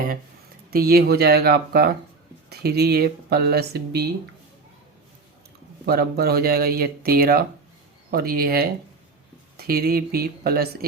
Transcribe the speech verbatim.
हैं, तो ये हो जाएगा आपका थ्री ए प्लस बी बराबर हो जाएगा ये तेरह, और ये है थ्री बी प्लस